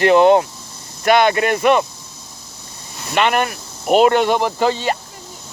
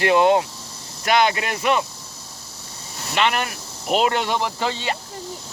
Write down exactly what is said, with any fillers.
있지요. 자, 그래서 나는 어려서부터 이